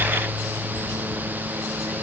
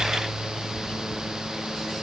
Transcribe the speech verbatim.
(no speech)